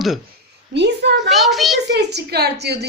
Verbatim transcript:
Nisan ağzıyla ses çıkartıyordu.